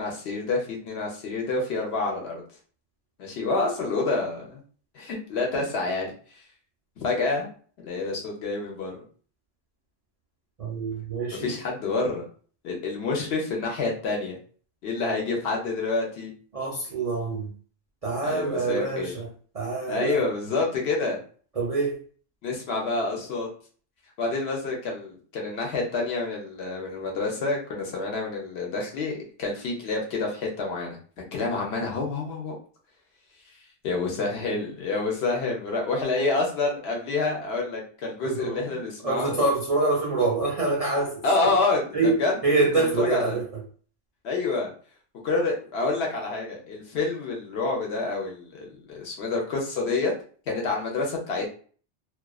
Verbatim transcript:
على السرير ده، في اتنين على السرير ده، وفي أربعة على الأرض. ماشي، هو أصلا الأوضة لا تسع يعني. فجأة لقينا صوت جاي من بره. طيب ماشي. مفيش حد بره، ال- المشرف في الناحية التانية. ايه اللي هيجيب حد دلوقتي؟ اصلا ايوه، تعالى يا مساء الخير. باشا ايوه تعالى. بالظبط كده. طب ايه؟ نسمع بقى اصوات. وبعدين مثلا كان كان الناحية التانية من ال- من المدرسة، كنا سامعينها من الداخلي، كان في كلاب كده في حتة معينة، فالكلاب عمالة هو هو هو. يا مسهل يا مسهل، واحنا ايه اصلا قبليها اقول لك كان الجزء اللي احنا انا بنسمعه. بتتفرج بتتفرج على فيلم رعب انا اه حاسس. اه اه ده هي بجد هي انت الدخله بتتفرج دي على. عارفها. ايوه. وكنا ب- اقول لك على حاجه، الفيلم الرعب ده او ال- ال- اسمه ايه ده، القصه ديت كانت على المدرسه بتاعتنا.